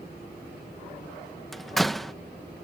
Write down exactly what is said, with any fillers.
(no speech)